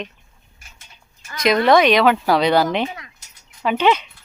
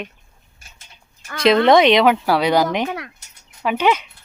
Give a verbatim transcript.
చెవిలో ఏమంటున్నావే దాన్ని అంటే